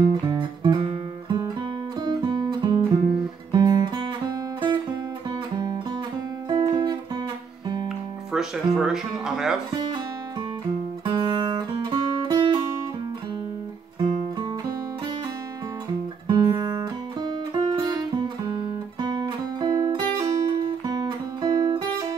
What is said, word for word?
First inversion on F.